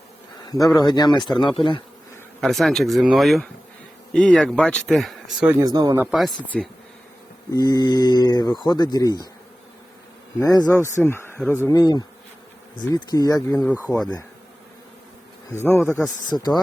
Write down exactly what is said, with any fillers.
Доброго дня, ми з Тернополя. Арсенчик зі мною. І як бачите, сьогодні знову на пасіці і виходить рій. Не зовсім розуміємо, звідки і як він виходить. Знову така ситуація.